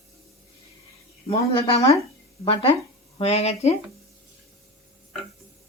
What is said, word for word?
মশলাটা আমার বাটা হয়ে গেছে।